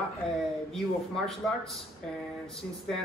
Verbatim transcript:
uh, view of martial arts, and since then